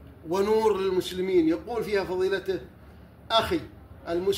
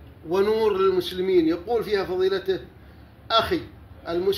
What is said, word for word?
ونور للمسلمين. يقول فيها فضيلته: أخي المسلم